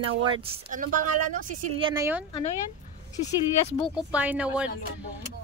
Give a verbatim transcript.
Awards. Anong pangalan ng Cecilia na yon? Ano yan? Cecilia's Buko Pine Award.